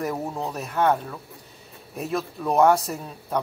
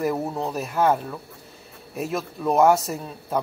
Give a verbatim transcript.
de uno dejarlo. Ellos lo hacen también.